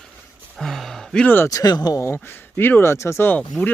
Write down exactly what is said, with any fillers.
위로 다쳐요. 위로 다쳐서 무려